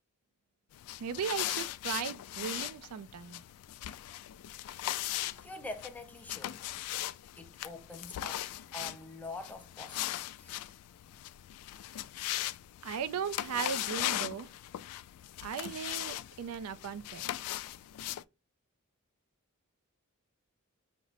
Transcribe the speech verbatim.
Maybe I should try dreaming sometime. You definitely should. It opens up a lot of possibilities. I don't have a dream though. I live in an apartment.